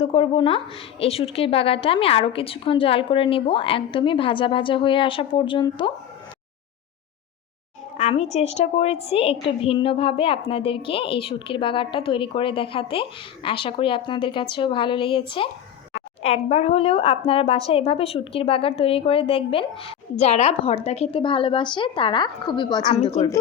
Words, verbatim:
করব না। এই শুটকির বাগাটা আমি আরও কিছুক্ষণ জাল করে নেব, একদমই ভাজা ভাজা হয়ে আসা পর্যন্ত। আমি চেষ্টা করেছি একটু ভিন্নভাবে আপনাদেরকে এই শুটকির বাগারটা তৈরি করে দেখাতে। আশা করি আপনাদের কাছেও ভালো লেগেছে। একবার হলেও আপনারা বাসায় এভাবে শুটকির বাগার তৈরি করে দেখবেন। যারা ভর্তা খেতে ভালোবাসে তারা খুবই পছন্দ করবে।